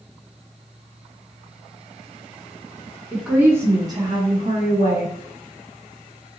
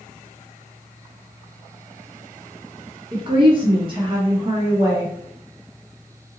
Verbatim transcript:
It grieves me to have you hurry away.